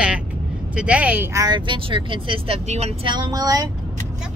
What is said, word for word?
Today, our adventure consists of, do you want to tell them, Willow?